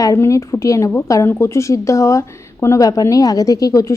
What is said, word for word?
চার মিনিট ফুটিয়ে নেব, কারণ কচু সিদ্ধ হওয়া কোনো ব্যাপার নেই, আগে থেকেই কচু